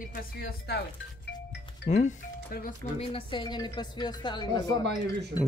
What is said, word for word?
Pa svi ostali. Hmm? Prvo smo mi naseljeni pa svi ostali. Pa sad manje više.